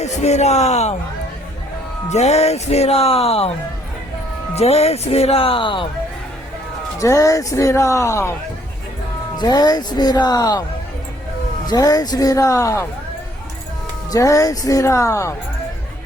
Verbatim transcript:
Sriram Jai Sriram Jai Sriram Jai Sriram Jai Sriram Jai Sriram Jai Sriram